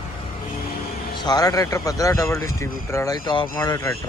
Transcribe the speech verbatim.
ਸਾਰਾ ਟਰੈਕਟਰ ਪੱਧਰਾ double distributor ਵਾਲਾ ਹੀ ਟੌਪ ਮਾਡਲ ਟਰੈਕਟਰ।